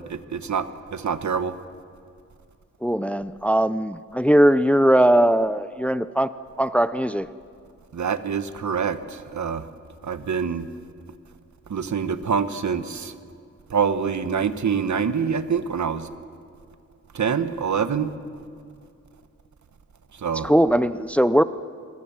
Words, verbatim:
it, it's not it's not terrible. Cool, man. Um, I hear you're uh, you're into punk punk rock music. That is correct. Uh, I've been listening to punk since probably nineteen ninety, I think, when I was ten, eleven. So it's cool. I mean, so we're